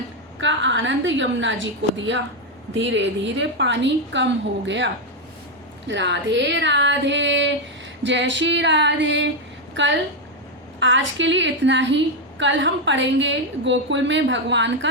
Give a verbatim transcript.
का आनंद यमुना जी को दिया। धीरे धीरे पानी कम हो गया। राधे राधे, जय श्री राधे। कल आज के लिए इतना ही। कल हम पढ़ेंगे गोकुल में भगवान का